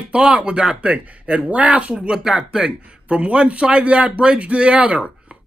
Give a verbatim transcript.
thought with that thing and wrestled with that thing from one side of that bridge to the other.